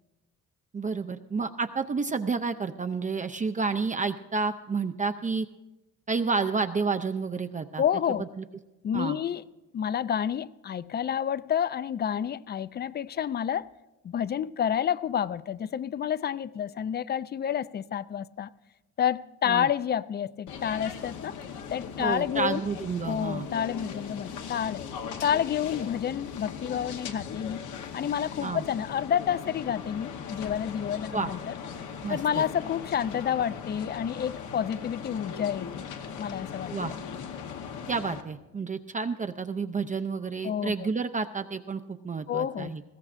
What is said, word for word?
बरोबर. मग आता तुम्ही सध्या काय करता? म्हणजे अशी गाणी ऐकता, म्हणता, की काही वा वाद्यवाजन वगैरे करता? हो, हो. त्याच्याबद्दल काही हां. मी मला गाणी ऐकायला आवडतं आणि गाणी ऐकण्यापेक्षा मला भजन करायला खूप आवडतं. जसं मी तुम्हाला सांगितलं संध्याकाळची वेळ असते सात वाजता, तर हां. टाळ जी आपली असते, टाळ असतात ना, ते हो, टाळ टाळ घेऊन मृदुंग. हो, हां. टाळ मृदुंग म्हणतात. टाळ, टाळ घेऊन भजन भक्तिभावाने गाते मी आणि मला हां. खूपच आहे ना, अर्धा तास तरी गाते मी देवाला वाह! दिवल्यानंतर. तर मला मस्त. असं खूप शांतता वाटते आणि एक पॉझिटिव्हिटी ऊर्जा येते, मला असं वाटतं. वाह! क्या बात है! म्हणजे छान करता तुम्ही भजन वगैरे हो, हो. रेग्युलर गाता ते पण खूप हो, महत्वाचं हो. आहे.